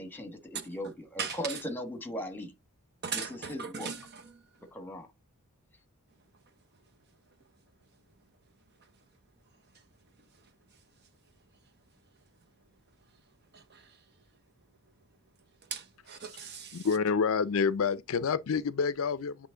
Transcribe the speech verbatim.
They changed it to Ethiopia. According to Noble Drew Ali, this is his book, the Quran. Grand Rising, everybody. Can I piggyback off him?